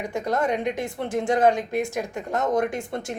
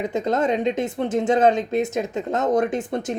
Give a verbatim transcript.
எடுத்துக்கலாம். ரெண்டு teaspoon ginger garlic paste எடுத்துக்கலாம். ஒரு டீஸ்பூன் சில்லி